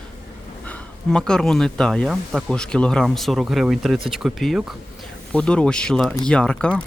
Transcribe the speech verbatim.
Макарони Тая, також кілограм сорок гривень тридцять копійок. Подорожчала Ярка,